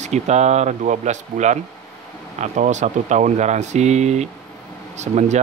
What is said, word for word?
sekitar dua belas bulan atau satu tahun garansi semenjak